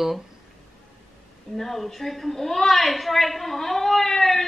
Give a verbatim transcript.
No, Trey, come on. Trey, come on.